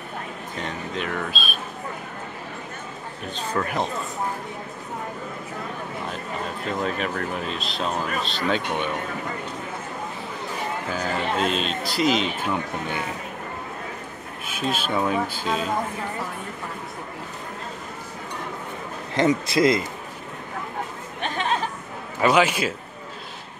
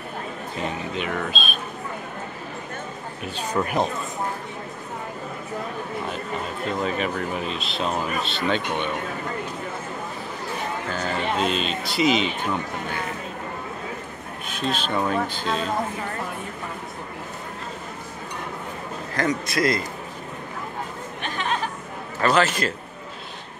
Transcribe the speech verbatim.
and there's is for health. I, I feel like everybody's selling snake oil. And the tea company, she's selling tea. Hemp tea. I like it.